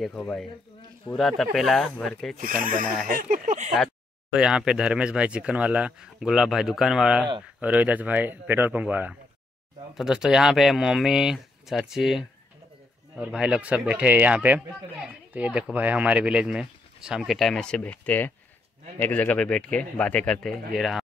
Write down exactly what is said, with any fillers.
देखो भाई पूरा तपेला भर के चिकन बनाया है। तो यहाँ पे धर्मेश भाई चिकन वाला, गुलाब भाई दुकान वाला और रोहिदास भाई पेट्रोल पंप वाला। तो दोस्तों यहाँ पे मम्मी, चाची और भाई लोग सब बैठे हैं यहाँ पे। तो ये देखो भाई हमारे विलेज में शाम के टाइम ऐसे बैठते हैं, एक जगह पे बैठ के बातें करते हैं। ये रहा